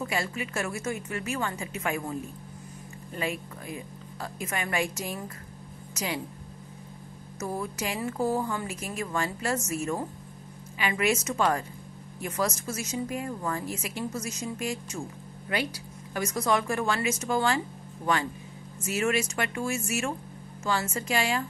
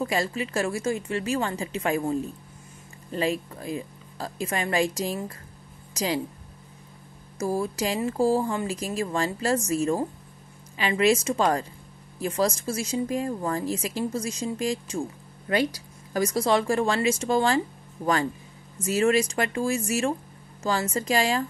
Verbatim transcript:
को कैलकुलेट करोगे तो it will be one thirty five only. Like if I am writing ten, तो ten को हम लिखेंगे one plus zero and raise to power. ये फर्स्ट पोजीशन पे है वन, ये सेकंड पोजीशन पे है टू, राइट. अब इसको सॉल्व करो. One raise to power one, one, zero raise to power two is zero. तो आंसर क्या आया?